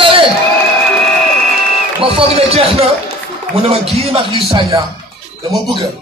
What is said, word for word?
ma foog ne jeex na mu ne ma Guy Marius Sagna dama bëgg